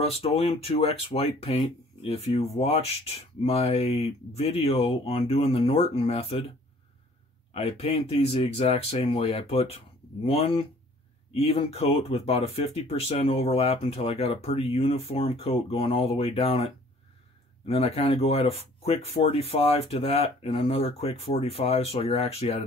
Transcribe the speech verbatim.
Rust-Oleum two X white paint. If you've watched my video on doing the Norton method, I paint these the exact same way. I put one even coat with about a fifty percent overlap until I got a pretty uniform coat going all the way down it. And then I kind of go at a quick forty-five to that and another quick forty-five, so you're actually at